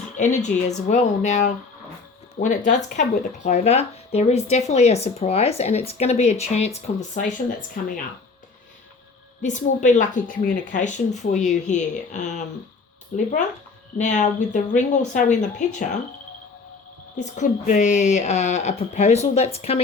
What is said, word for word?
energy as well. Now, when it does come with the clover, there is definitely a surprise, and it's going to be a chance conversation that's coming up. This will be lucky communication for you here, um, Libra. Now, with the ring also in the picture, this could be uh, a proposal that's coming